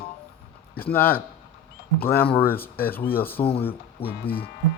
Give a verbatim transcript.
it's not glamorous as we assumed it would be.